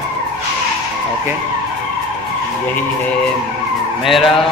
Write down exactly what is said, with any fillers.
okay, यही है मेरा